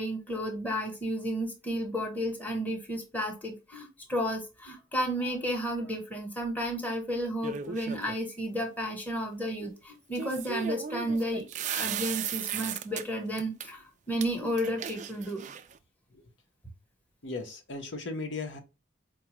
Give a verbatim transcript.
Cloth bags, using steel bottles, and refuse plastic straws can make a hug difference. Sometimes I feel hope You're when I see the passion of the youth because they understand the urgency much better than many older people do. Yes, and social media